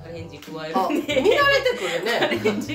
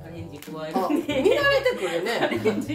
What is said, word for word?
返事加えるんで。見慣れてくるね。